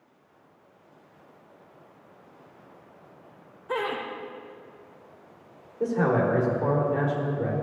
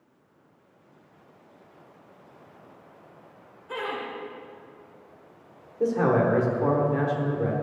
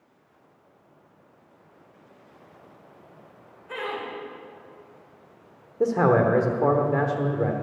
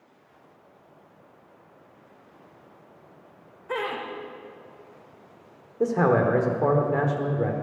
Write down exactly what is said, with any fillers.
This, however, is a form of national regret.